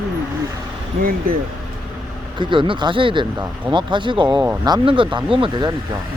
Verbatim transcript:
먹는데 그게 얼른 가셔야 된다. 고맙하시고 남는 건 담그면 되잖아요.